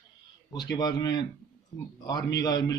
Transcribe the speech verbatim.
उसके बाद में आर्मी का